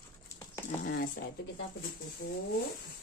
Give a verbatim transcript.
Nah, setelah itu kita beri pupuk.